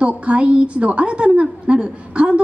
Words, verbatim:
と会員一同新たなる感動